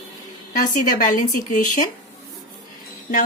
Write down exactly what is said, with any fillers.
Now see the balance equation. Now